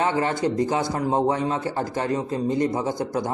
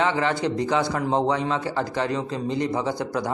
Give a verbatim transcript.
प्रयागराज के विकासखंड महुआइमा के अधिकारियों के मिली भगत से प्रधान